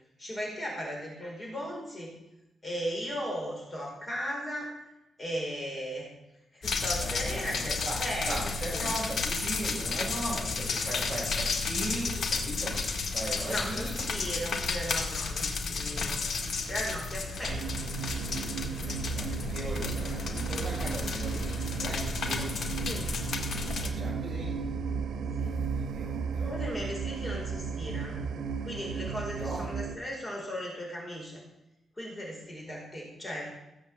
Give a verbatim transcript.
Sciupaittia parla dei propri bonzi e io sto a casa e sto serena che fa. Eh, no, no, non tiro, però no, non tiro. Però no, che aspetta. Guarda, i miei vestiti non si stirano, quindi le cose che sono da stirare sono solo le tue camicie, quindi te le stiri da te, cioè